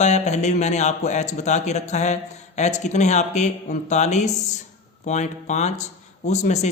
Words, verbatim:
है, पहले भी मैंने आपको एच बता के रखा है। एच कितने हैं आपके उनतालीस पॉइंट पाँच, उसमें से